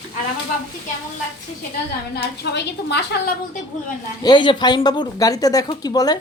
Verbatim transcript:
আর আমার বাবুকে কেমন লাগছে সেটাও জানেন। আর সবাই কিন্তু মাশাআল্লাহ বলতে ভুলবেন না। এই যে ফাহিম বাবুর গাড়িতে দেখো কি বলে।